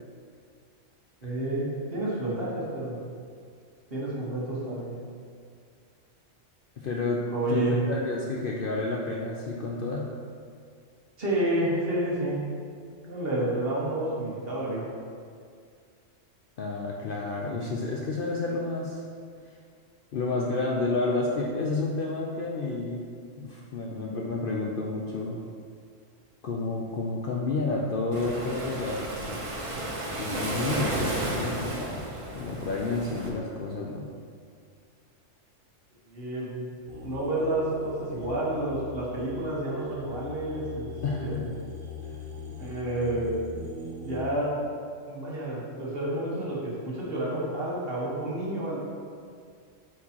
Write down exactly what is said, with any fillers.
Eh, tiene sus ventajas, pero tiene sus retos también. Pero ¿tú Oye, neta crees que, que, que vale la pena así con toda? sí, sí, sí, sí. Le, le da un nuevo significado a la vida. Ah, claro. Uy, sí, es que suele ser lo más, lo más grande. La verdad es que ese es un tema que a mí uf, me, me, me pregunto mucho cómo, cómo cambiará todo con las gafas. Es imagínate, es como, como, como otra dimensión de las cosas, ¿no? Y no ves las cosas igual, los- las películas ya no son iguales, este, eh, ya, vaya, o sea, hay momentos en los que escuchas llorar a un, a un niño, ¿vale?